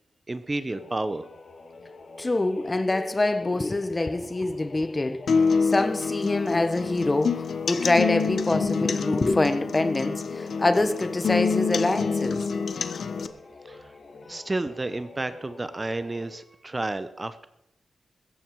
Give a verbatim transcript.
imperial power. True, and that's why Bose's legacy is debated. Some see him as a hero who tried every possible route for independence, others criticize his alliances. Still, the impact of the I N A's trial after